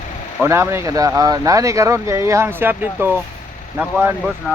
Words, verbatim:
O naman ni kada uh, nani karon kay iyang shop dito nakuan boss na